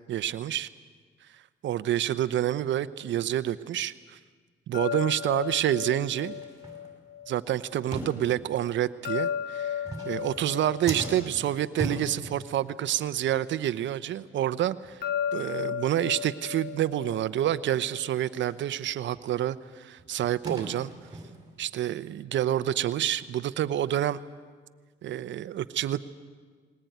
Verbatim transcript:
yaşamış. Orada yaşadığı dönemi böyle yazıya dökmüş. Bu adam işte abi şey zenci. Zaten kitabın adı da Black on Red diye. E, otuzlarda işte bir Sovyet delegesi Ford fabrikasını ziyarete geliyor hacı. Orada e, buna iş teklifi ne buluyorlar? Diyorlar gel işte Sovyetlerde şu şu haklara sahip olacaksın. İşte gel orada çalış. Bu da tabii o dönem e, ırkçılık